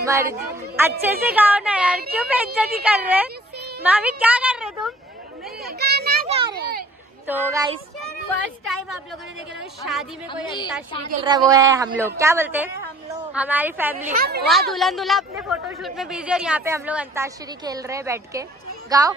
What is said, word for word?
अच्छे से गाओ ना यार, क्यों बेइज्जती कर रहे? मामी क्या कर रहे तुम? गाना गा रहे। तो गाइस फर्स्ट टाइम आप लोगों ने देखे शादी में कोई अंताक्षरी खेल रहा है, वो है हम लोग। क्या बोलते हैं? हमारी फैमिली। वहाँ दुल्हन दूल्हा अपने फोटोशूट में बिजी और यहाँ पे हम लोग अंताक्षरी खेल रहे हैं बैठ के। गाओ।